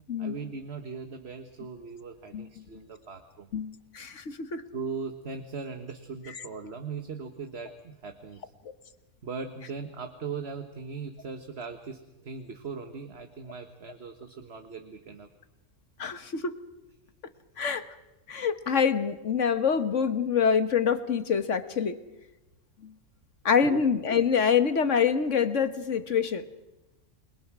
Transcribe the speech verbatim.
Uh, we did not hear the bell, so we were hiding still in the bathroom. So then sir understood the problem. He said, okay, that happens. But then afterwards, I was thinking if sir should ask this thing before only, I think my friends also should not get beaten up. I never booked uh, in front of teachers actually. I didn't, any anytime I didn't get that situation.